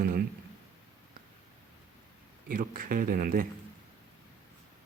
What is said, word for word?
는 이렇게 되는데